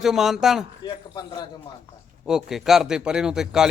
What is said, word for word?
ਚੋ ਮਾਨਤਾਨ ਇੱਕ ਪੰਦਰਾਂ ਚੋ ਮਾਨਤਾਨ ਓਕੇ ਘਰ ਦੇ ਪਰੇ ਨੂੰ ਤੇ ਕਾਲੀ